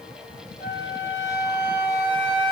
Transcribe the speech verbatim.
(no speech)